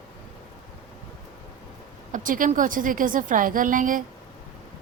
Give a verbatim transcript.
अब चिकन को अच्छे तरीके से फ्राई कर लेंगे।